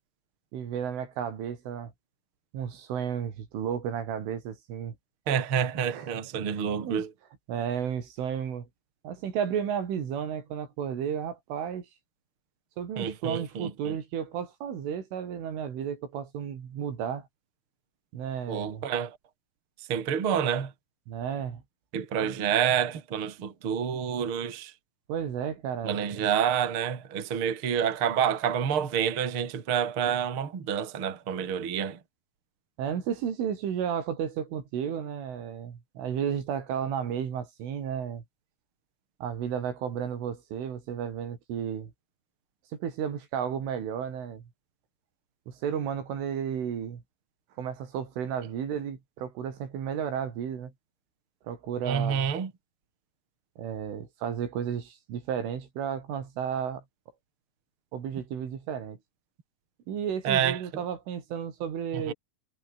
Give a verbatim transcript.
e veio na minha cabeça uns sonhos loucos na cabeça, assim. Sonhos loucos. É, um sonho, assim, que abriu minha visão, né? Quando eu acordei, eu, rapaz, sobre uns planos futuros que eu posso fazer, sabe, na minha vida, que eu posso mudar, né? Opa, sempre bom, né? Né? Ter projetos, planos futuros, Pois é, cara. planejar, né? Isso meio que acaba, acaba movendo a gente para para uma mudança, né? Para uma melhoria. É, não sei se se isso já aconteceu contigo, né? Às vezes a gente tá aquela na mesma assim, né? A vida vai cobrando você, você vai vendo que você precisa buscar algo melhor, né? O ser humano, quando ele começa a sofrer na vida, ele procura sempre melhorar a vida, né? Procura Uhum. é, fazer coisas diferentes para alcançar objetivos diferentes. E esses dias É, eu estava pensando sobre uhum.